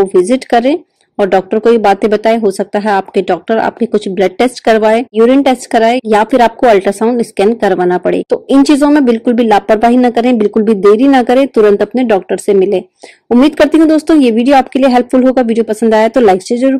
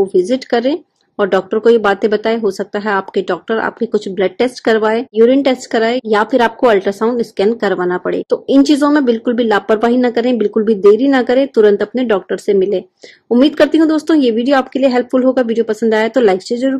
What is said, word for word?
Visit करें और doctor को ये बातें बताएं। हो सकता है आपके डॉक्टर आपके कुछ ब्लड टेस्ट करवाए, यूरिन टेस्ट कराए या फिर आपको अल्ट्रासाउंड स्कैन करवाना पड़े। तो इन चीजों में बिल्कुल भी लापरवाही न करें, बिल्कुल भी देरी न करें, तुरंत अपने डॉक्टर से मिले। उम्मीद करती हूँ दोस्तों ये वीडियो आपके लिए हेल्पफुल होगा। वीडियो पसंद आया तो लाइक से जरूर